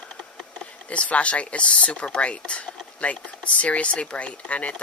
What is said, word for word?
This flashlight is super bright, like seriously bright, and it